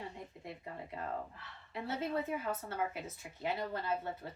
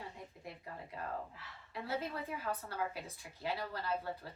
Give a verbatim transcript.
and they, they've got to go. And living with your house on the market is tricky. I know when I've lived with